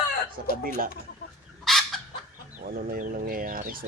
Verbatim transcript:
sa kabila kung ano na yung nangyayari. So